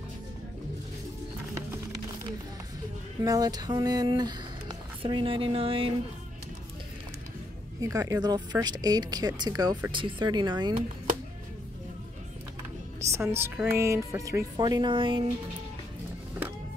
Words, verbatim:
Melatonin, three ninety-nine. You got your little first aid kit to go for two thirty-nine. Sunscreen for three forty-nine.